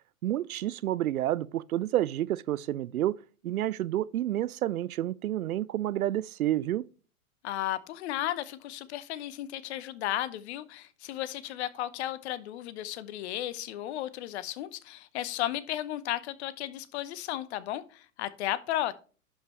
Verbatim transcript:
Muitíssimo obrigado por todas as dicas que você me deu e me ajudou imensamente. Eu não tenho nem como agradecer, viu? Ah, por nada, fico super feliz em ter te ajudado, viu? Se você tiver qualquer outra dúvida sobre esse ou outros assuntos, é só me perguntar que eu estou aqui à disposição, tá bom? Até a próxima!